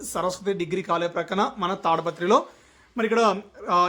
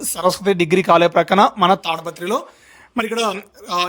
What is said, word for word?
Saraswati degree college ప్రక్కన మన తాడపత్రిలో. మరి ఇక్కడ